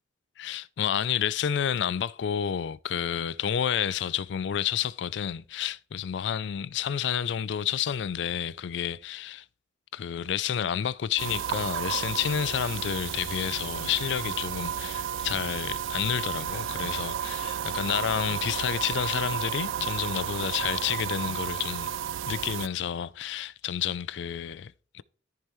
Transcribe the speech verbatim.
어, 아니, 레슨은 안 받고, 그, 동호회에서 조금 오래 쳤었거든. 그래서 뭐 한 삼, 사 년 정도 쳤었는데, 그게, 그, 레슨을 안 받고 치니까, 레슨 치는 사람들 대비해서 실력이 조금 잘 안 늘더라고. 그래서 약간 나랑 비슷하게 치던 사람들이 점점 나보다 잘 치게 되는 거를 좀 느끼면서 점점 그,